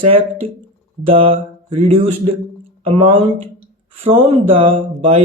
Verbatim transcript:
accept the reduced amount from the buyer